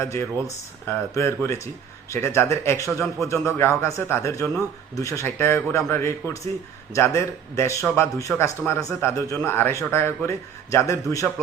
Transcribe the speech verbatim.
যে রোলস তৈরি করেছি সেটা যাদের একশো জন পর্যন্ত গ্রাহক আছে তাদের জন্য দুশো ষাট টাকা করে আমরা রেট করছি, যাদের দেড়শো বা দুইশো কাস্টমার আছে তাদের জন্য আড়াইশো টাকা করে, যাদের দুইশো